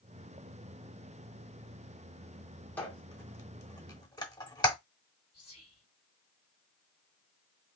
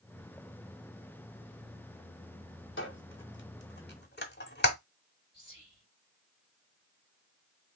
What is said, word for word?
See.